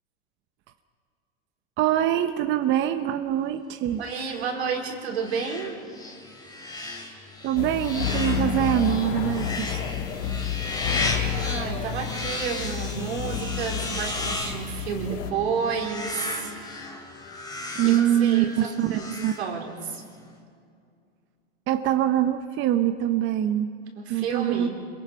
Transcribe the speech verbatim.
Oi, tudo bem? Boa noite. Oi, boa noite, tudo bem? Tô bem, o que você vem fazendo, garotas? Ah, eu tava aqui ouvindo umas músicas, mais assistindo um filme depois. E você, Hum, o que eu tá sou... fazendo essas horas? Eu tava vendo um filme também. Um Não tô filme? vendo.